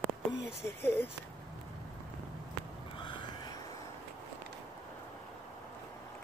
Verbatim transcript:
Yes, it is.